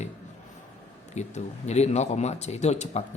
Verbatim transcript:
gitu. Jadi nol, C itu cepatnya.